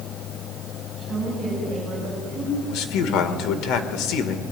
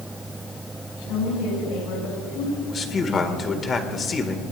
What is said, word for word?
It was futile to attack the ceiling.